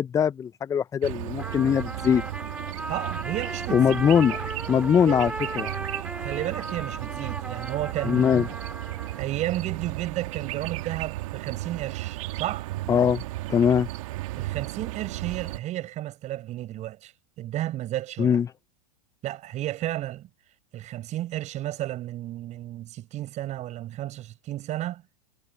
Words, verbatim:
الدهب الحاجة الوحيدة اللي ممكن هي بتزيد اه هي مش بتزيد. ومضمونة مضمونة على فكرة. خلي بالك هي مش بتزيد، يعني هو كان ما. ايام جدي وجدك كان جرام الذهب بخمسين قرش صح؟ اه تمام. الخمسين قرش هي هي الخمس تلاف جنيه دلوقتي، الذهب ما زادش ولا مم. لا، هي فعلا الخمسين قرش مثلا من من ستين سنة ولا من خمسة وستين سنة